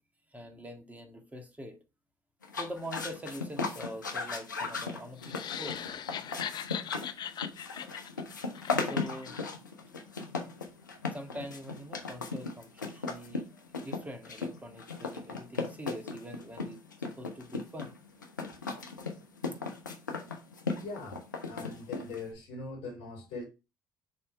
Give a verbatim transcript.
and lengthy and refresh rate. So the monitor solutions are also like another unofficial source. So sometimes even you know console completely different electronics with anything serious, even when it's supposed to be fun. Yeah, and then there's, you know, the nostalgia